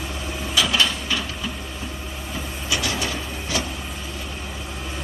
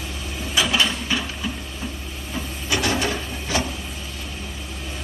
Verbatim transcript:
(no speech)